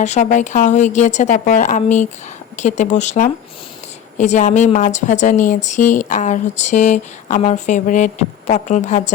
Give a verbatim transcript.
আর সবাই খাওয়া হয়ে গিয়েছে, তারপর আমি খেতে বসলাম। এই যে আমি মাছ ভাজা নিয়েছি আর হচ্ছে আমার ফেভারিট পটল ভাজা।